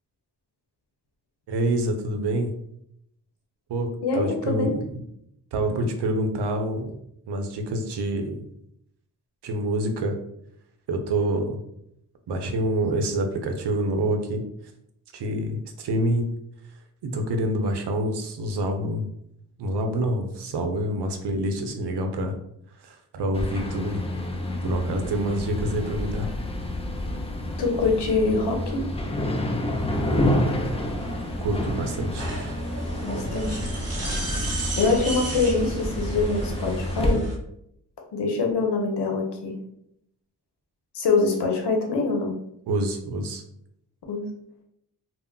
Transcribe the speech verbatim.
E aí, Isa, tudo bem? Pô, E tava, te aí, tudo pergun- tava por te perguntar um- umas dicas de, de música. Eu tô baixei um, esses aplicativos novos aqui de streaming e tô querendo baixar uns, uns álbuns. Uns álbuns não, uns álbuns, umas playlists assim legal pra, pra ouvir tudo. Por acaso tem umas dicas aí pra me dar. tu curte rock? Curto bastante. Bastante. Eu achei uma playlist esses dias no Spotify. Deixa eu ver o nome dela aqui. Você usa Spotify também ou não? Uso, uso. Usa.